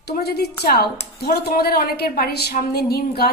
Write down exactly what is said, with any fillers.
তোমরা যদি চাও, ধরো তোমাদের অনেকের বাড়ির সামনে নিম গাছ